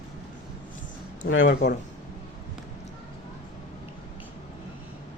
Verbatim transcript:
না এবার করো।